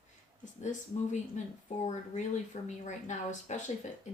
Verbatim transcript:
Is this moving forward really for me right now, especially if it